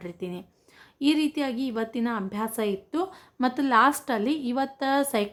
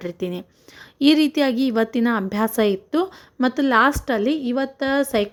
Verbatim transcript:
ಇಟ್ಟಿರ್ತೀನಿ. ಈ ರೀತಿಯಾಗಿ ಇವತ್ತಿನ ಅಭ್ಯಾಸ ಇತ್ತು ಮತ್ತು ಲಾಸ್ಟಲ್ಲಿ ಇವತ್ತು ಸೈ